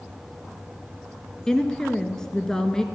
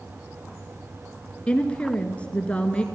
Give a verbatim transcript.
In appearance, the Dalmatian